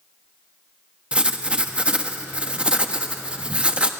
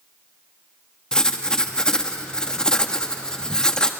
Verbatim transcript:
(no speech)